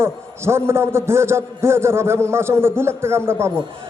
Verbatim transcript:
সম্মান আমাদের দুই হাজার দুই হাজার হবে এবং মাসে আমাদের দুই লাখ টাকা আমরা পাবো।